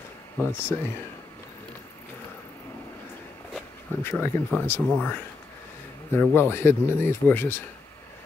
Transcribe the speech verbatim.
Let's see. I'm sure I can find some more that are well hidden in these bushes.